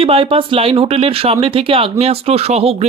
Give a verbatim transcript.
bypass line হোটেলের সামনে থেকে আগ্নেয়াস্ত্র সহ